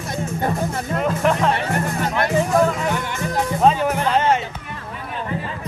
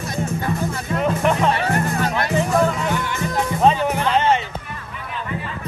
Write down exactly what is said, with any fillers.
Quá vui mấy đại ơi.